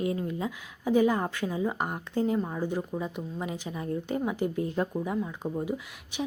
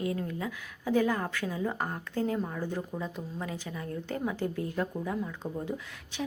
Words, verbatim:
ಏನೂ ಇಲ್ಲ, ಅದೆಲ್ಲ ಆಪ್ಷನಲ್ಲು. ಹಾಕ್ದೇ ಮಾಡಿದ್ರೂ ಕೂಡ ತುಂಬಾ ಚೆನ್ನಾಗಿರುತ್ತೆ ಮತ್ತು ಬೇಗ ಕೂಡ ಮಾಡ್ಕೋಬೋದು.